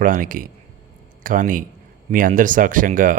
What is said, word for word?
చెప్పడానికి. కానీ మీ అందరి సాక్ష్యంగా